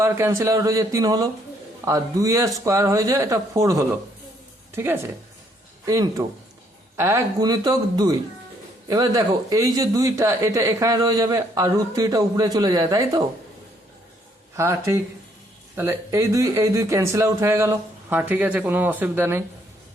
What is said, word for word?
Square cancel out হয়ে যায় তিন হলো, আর দুইয়ের স্কোয়ার হয়ে যায় এটা ফোর হলো, ঠিক আছে, ইন্টু এক গুণিতক দুই। এবার দেখো এই যে দুইটা এটা এখানে রয়ে যাবে আর রুট থ্রিটা উপরে চলে যায়, তাই তো? হ্যাঁ ঠিক, তাহলে এই দুই এই দুই ক্যান্সেল আউট হয়ে গেল। হ্যাঁ ঠিক আছে, কোনো অসুবিধা নেই।